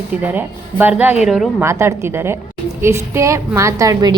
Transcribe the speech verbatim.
ಇಟ್ಟಿದ್ದಾರೆ, ಬರ್ದಾಗಿರೋರು ಮಾತಾಡ್ತಿದ್ದಾರೆ. ಎಷ್ಟೇ ಮಾತಾಡಬೇಡಿ